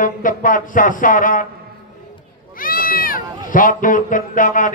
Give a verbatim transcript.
tepat sasaran. Satu tendangan